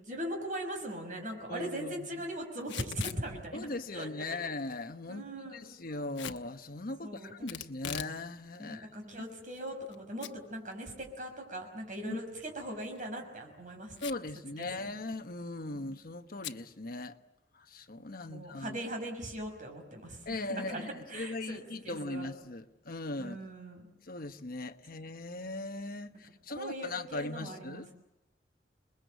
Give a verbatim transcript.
自分も困りますもんね。なんか、あれ全然違う荷物持ってきちゃったみたいな。そうですよね。本当ですよ。そんなことあるんですね。なんか気をつけようと思って、もっとなんかね、ステッカーとか、なんかいろいろつけた方がいいんだなってあの思いました。そうですスーツケースに。ね。うん、その通りですね。そうなんだ。こう派手派手にしようって思ってます。ええ、なんかね、ええそれがいい、スーツいいと思いまケースは。す。ううん。ん。そうですね。へえ。そのそういう他なんかあります系のもあります。